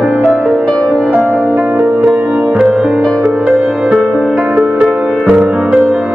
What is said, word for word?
(no speech)